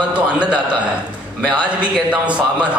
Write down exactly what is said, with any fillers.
तो अन्नदाता है। मैं आज भी कहता हूँ फार्मर